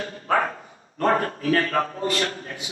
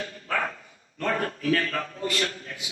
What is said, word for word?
but not in a proportion that's